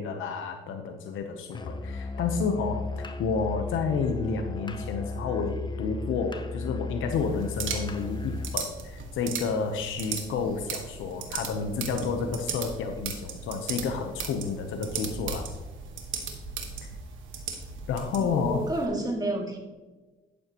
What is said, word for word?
了啦，等等之类的书。但是哦，我在两年前的时候，我有读过，就是我应该是我人生中唯一一本这个虚构小说，它的名字叫做这个《射雕英雄传》，是一个很出名的这个著作啦。然后我个人是没有听